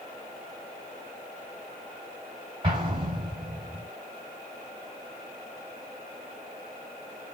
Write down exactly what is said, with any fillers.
(no speech)